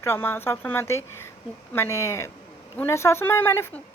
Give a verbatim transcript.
trauma সবসময়তে মানে উনার সবসময় মানে